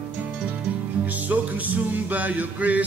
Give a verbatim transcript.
You're so consumed by your grace.